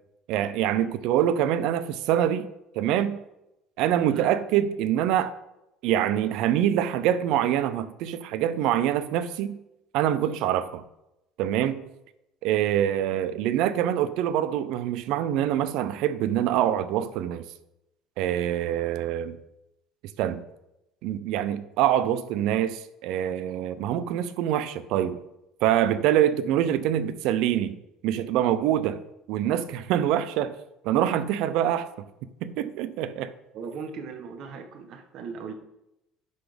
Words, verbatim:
يع- يعني كنت بقول له كمان انا في السنه دي، تمام، انا متاكد ان انا يعني هميل لحاجات معينه وهكتشف حاجات معينه في نفسي انا ما كنتش اعرفها. تمام. آه لان انا كمان قلت له برضو ما هو مش معنى ان انا مثلا احب ان انا اقعد وسط الناس. آه استنى. يعني اقعد وسط الناس، آه ما هو ممكن الناس تكون وحشه، طيب، فبالتالي التكنولوجيا اللي كانت بتسليني مش هتبقى موجوده والناس كمان وحشه، ده انا اروح انتحر بقى احسن. وممكن الموضوع هيكون أحسن لو